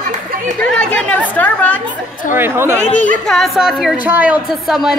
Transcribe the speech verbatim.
You're not getting no Starbucks. All right, hold on. Maybe you pass off your child to someone